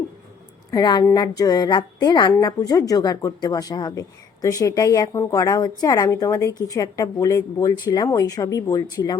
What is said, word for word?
রান্নার রাত্রে রান্না পুজোর জোগাড় করতে বসা হবে। তো সেটাই এখন করা হচ্ছে। আর আমি তোমাদের কিছু একটা বলে বলছিলাম, ওই সবই বলছিলাম।